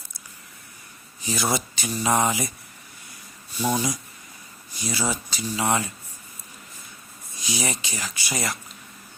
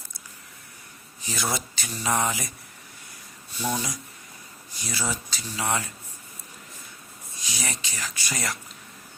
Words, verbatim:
இருபத்தி நாலு மூணு இருபத்தி நாலு. ஏகே அக்ஷயா